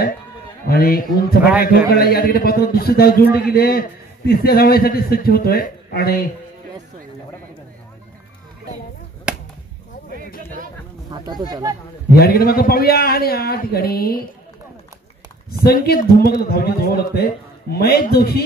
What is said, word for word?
आणि उंच ठोकळा या ठिकाणी पात्र दुसरी धाव जोडली गेली आहे. तिसऱ्या धावासाठी सज्ज होतोय आणि या ठिकाणी मागं पाहूया आणि या ठिकाणी संकेत धुमकला धावची धाव लागते. महेश जोशी